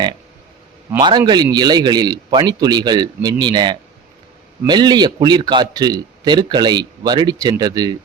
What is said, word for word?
மரங்களின் இலைகளில் பனித்துளிகள் மின்னின. மெல்லிய குளிர்காற்று தெருக்களை வருடிச் சென்றது.